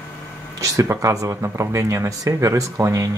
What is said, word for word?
Часы показывают направление на север и склонение.